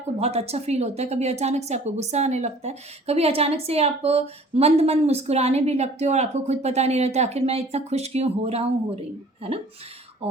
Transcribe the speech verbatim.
आपको बहुत अच्छा फील होता है, कभी अचानक से आपको गुस्सा आने लगता है, कभी अचानक से आप मंद मंद मुस्कुराने भी लगते हो और आपको खुद पता नहीं रहता आखिर मैं इतना खुश क्यों हो रहा हूँ हो रही हूँ, है ना।